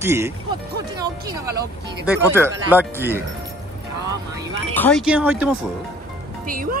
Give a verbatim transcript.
きい？こっちの大きいのがロッキーで、でこっちラッキー。回転入ってます？って言わ